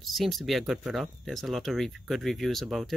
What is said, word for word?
seems to be a good product. There's a lot of re good reviews about it.